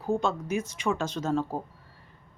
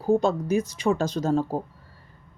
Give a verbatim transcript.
खूप अगदीच छोटासुद्धा नको.